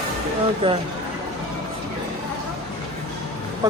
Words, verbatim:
Okay.